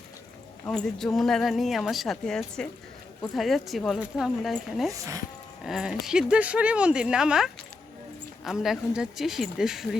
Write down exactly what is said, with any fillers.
আমাদের যমুনা রানী আমার সাথে আছে। কোথায় যাচ্ছি বলো তো? আমরা এখানে সিদ্ধেশ্বরী মন্দির না মা? আমরা এখন যাচ্ছি সিদ্ধেশ্বরী